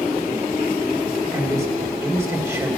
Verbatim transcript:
and this instant shut